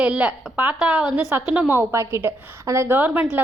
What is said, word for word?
இல்லை. பார்த்தா வந்து சத்துணவு மாவு பாக்கெட்டு அந்த கவர்மெண்ட்டில்